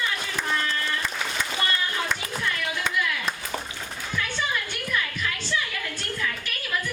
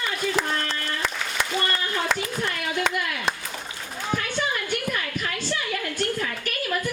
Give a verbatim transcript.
大剧团，哇，好精彩哦，对不对？台上很精彩，台下也很精彩，给你们自己。